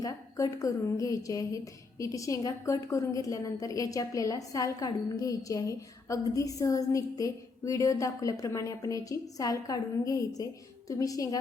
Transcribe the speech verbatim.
शेंगा कट करून घ्यायचे आहेत। इथे शेंगा कट करून घेतल्यानंतर याची आपल्याला साल काढून घ्यायची आहे। अगदी सहज निघते। व्हिडिओ दाखवल्याप्रमाणे आपण याची साल काढून घ्यायचे। तुम्ही शेंगा